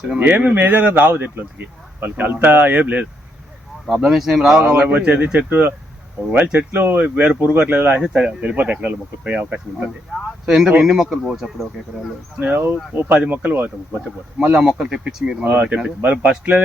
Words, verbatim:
ఏమి మేజర్ గా రావు చెట్లకి, వాళ్ళకి అంతా ఏం లేదు ప్రాబ్లమ్స్ ఏం రావు. వచ్చేది చెట్టు ఒకవేళ చెట్లు వేరే పురుగు అట్లా వెళ్ళిపోతాయి, ఎకరాలు మొక్కలు పోయే అవకాశం ఉంటుంది. సో ఎంత ఎన్ని మొక్కలు పోవచ్చు అప్పుడు ఒక ఎకరాలు? ఓ పది మొక్కలు పోతాం, వచ్చే పోతాం. మళ్ళీ ఆ మొక్కలు తెప్పించి మీరు తెప్పించి మరి ఫస్ట్